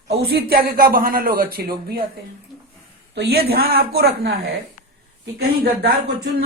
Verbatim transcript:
और उसी त्याग का बहाना लोग अच्छे लोग भी आते हैं। तो ये ध्यान आपको रखना है कि कहीं गद्दार को चुन